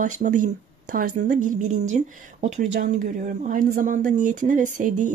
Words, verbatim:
ulaşmalıyım tarzında bir bilincin oturacağını görüyorum. Aynı zamanda niyetine ve sevdiği